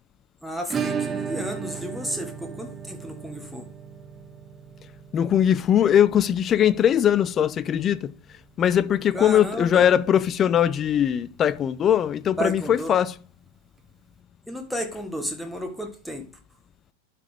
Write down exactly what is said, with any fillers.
Ah, fiquei quinze anos. E você? Ficou quanto tempo no Kung Fu? No Kung Fu eu consegui chegar em três anos só, você acredita? Mas é porque como eu, eu já Caramba! era profissional de Taekwondo, então pra mim foi Taekwondo? fácil. E no Taekwondo, você demorou quanto tempo?